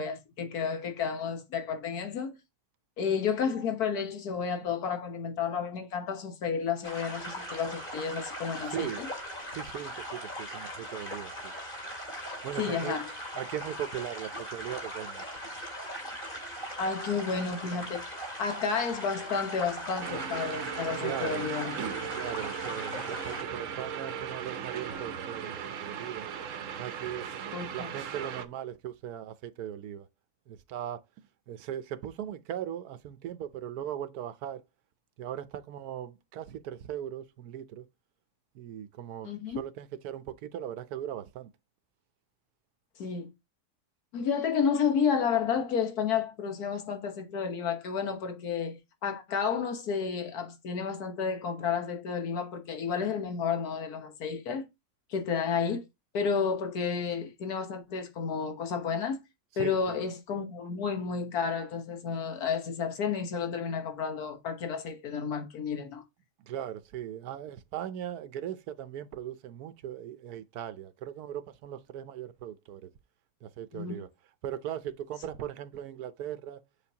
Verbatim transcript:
así que, quedó, que quedamos de acuerdo en eso. Eh, yo casi siempre le echo cebolla a todo para condimentarlo. A mí me encanta sofreír la cebolla, no sé si tú la sofríes así como en aceite. Sí, sí, sí, sí, sí, con aceite de oliva, sí. Bueno, sí, aquí, ajá. Aquí es muy popular la aceite de oliva totalmente. Ay, qué bueno, fíjate. Acá es bastante, bastante caro el aceite de oliva. Claro, porque por España es uno de los alimentos de oliva. Aquí la gente lo normal es que use aceite de oliva. Está... Se, se puso muy caro hace un tiempo, pero luego ha vuelto a bajar y ahora está como casi tres euros un litro y como Ujú. solo tienes que echar un poquito, la verdad es que dura bastante. Sí. Pues fíjate que no sabía, la verdad, que España producía bastante aceite de oliva. Qué bueno, porque acá uno se abstiene bastante de comprar aceite de oliva porque igual es el mejor, ¿no? De los aceites que te dan ahí, pero porque tiene bastantes como cosas buenas, Sí, pero claro. es como muy, muy caro. Entonces uno a veces se abstiene y solo termina comprando cualquier aceite normal que mire, ¿no? Claro, sí. Ah, España, Grecia también produce mucho e, e Italia. Creo que en Europa son los tres mayores productores de aceite de Ujú. oliva. Pero claro, si tú compras, por ejemplo, en Inglaterra,